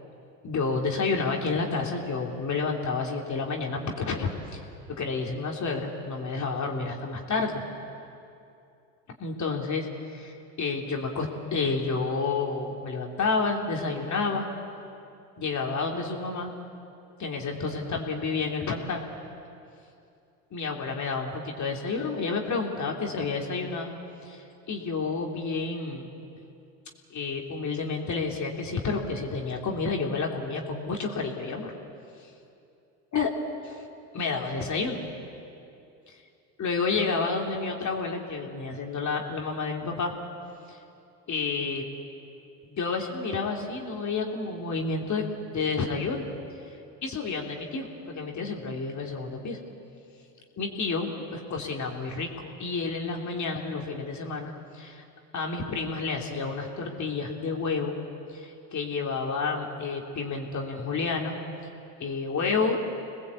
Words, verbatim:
Yo desayunaba aquí en la casa, yo me levantaba a siete de la mañana porque pues, lo que le dice una suegra, no me dejaba dormir hasta más tarde. Entonces, eh, yo me acost- eh, yo me levantaba, desayunaba, llegaba a donde su mamá, que en ese entonces también vivía en el pantano. Mi abuela me daba un poquito de desayuno, ella me preguntaba que se había desayunado y yo bien eh, humildemente le decía que sí, pero que si tenía comida yo me la comía con mucho cariño y amor. Me daba desayuno. Luego llegaba donde mi otra abuela, que venía siendo la, la mamá de mi papá, y yo a veces miraba así, no veía como movimiento de, de desayuno, y subía donde mi tío, porque mi tío siempre vivía en el segundo piso. Mi tío, pues cocina muy rico, y él en las mañanas, los fines de semana, a mis primas le hacía unas tortillas de huevo que llevaban eh, pimentón en juliana, eh, huevo